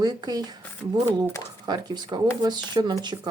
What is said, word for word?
Великий Бурлук, Харківська область. Що нам чекає?